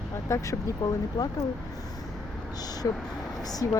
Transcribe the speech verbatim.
А так, щоб ніколи не плакали, щоб всі